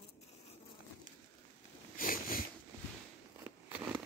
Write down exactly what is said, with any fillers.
(no speech)